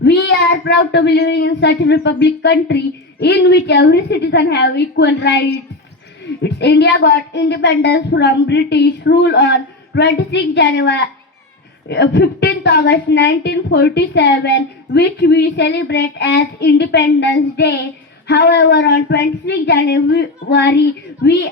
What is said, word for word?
We are proud to be living in such a republic country in which every citizen have equal rights. It's India got independence from British rule on twenty-sixth January fifteenth August nineteen forty-seven, which we celebrate as Independence Day. However, on twenty-sixth January we